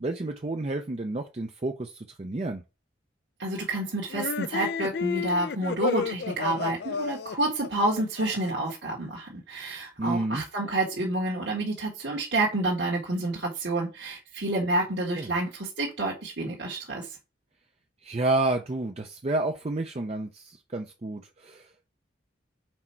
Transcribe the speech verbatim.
Welche Methoden helfen denn noch, den Fokus zu trainieren? Also du kannst mit festen Zeitblöcken wie der Pomodoro-Technik arbeiten oder kurze Pausen zwischen den Aufgaben machen. Auch Mhm. Achtsamkeitsübungen oder Meditation stärken dann deine Konzentration. Viele merken dadurch langfristig deutlich weniger Stress. Ja, du, das wäre auch für mich schon ganz ganz gut.